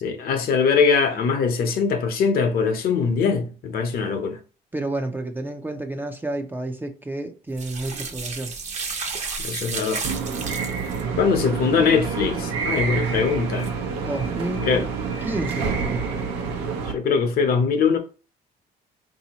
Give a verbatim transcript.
Sí, Asia alberga a más del sesenta por ciento de la población mundial. Me parece una locura. Pero bueno, porque ten en cuenta que en Asia hay países que tienen mucha población. Eso es verdad. ¿Cuándo se fundó Netflix? Ay, buena pregunta. Creo, dos mil quince yo creo que fue dos mil uno.